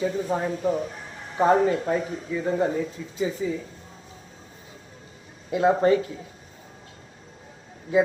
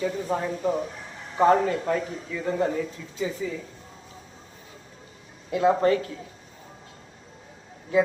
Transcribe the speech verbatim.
చేతుల సహాయంతో కాలుని పైకి ఈ విధంగా లిఫ్ట్ చేసి ఇలా పైకి